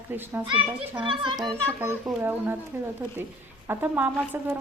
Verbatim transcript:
कृष्णा सुद्धा छान सकाळी सकाळी कोवळ्या उन्हात खेळत होते. आता मामाचं घर